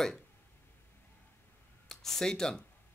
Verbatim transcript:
Satan